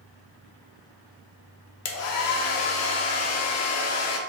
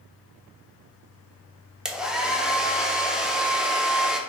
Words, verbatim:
(no speech)